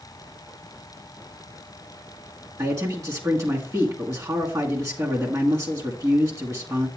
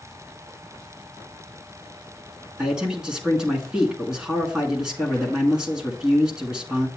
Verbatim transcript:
I attempted to spring to my feet, but was horrified to discover that my muscles refused to respond